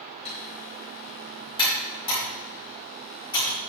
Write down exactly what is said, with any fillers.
(no speech)